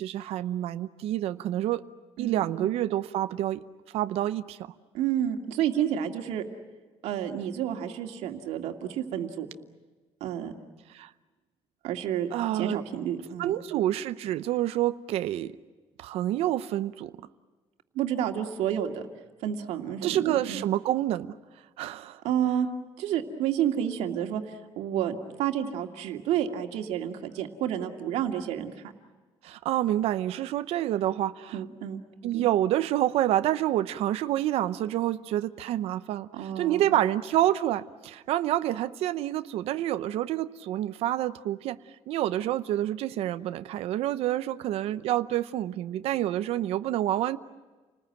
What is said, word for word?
其实还蛮低的，可能说一两个月都发不掉发不到一条。嗯，所以听起来就是，呃，你最后还是选择了不去分组，呃，而是减呃，少频率，嗯。分组是指就是说给朋友分组吗？不知道，就所有的分层什这是么的，嗯。个什么功能啊？呃，就是微信可以选择说，我发这条只对，哎，这些人可见，或者呢，不让这些人看。哦，明白，你是说这个的话，嗯嗯，一有的时候会吧，但是我尝试过一两次之后觉得太麻烦了。就你得把哦。人挑出来，然后你要给他建立一个组，但是有的时候这个组你发的图片，你有的时候觉得说这些人不能看，有的时候觉得说可能要对父母屏蔽，但有的时候你又不能完完